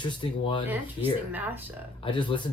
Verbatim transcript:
Interesting one. Interesting here. Mashup. I just listened